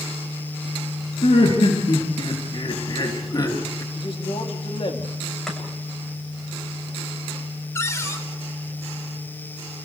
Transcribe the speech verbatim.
Just in order to live.